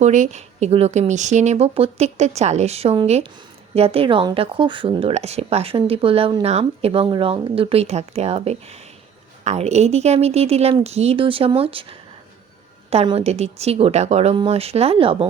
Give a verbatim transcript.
করে এগুলোকে মিশিয়ে নেব প্রত্যেকটা চালের সঙ্গে, যাতে রঙটা খুব সুন্দর আসে। বাসন্তী পোলাও নাম এবং রং দুটোই থাকতে হবে। আর এই দিকে আমি দিয়ে দিলাম ঘি দু চামচ, তার মধ্যে দিচ্ছি গোটা গরম মশলা, লবঙ্গ